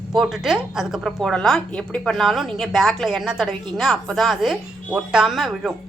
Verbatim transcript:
போட்டுட்டு அதுக்கப்புறம் போடலாம். எப்படி பண்ணாலும் நீங்கள் பேக்கில் எண்ணெய் தடவிக்கிங்க, அப்போ தான் அது ஒட்டாமல் விழும்.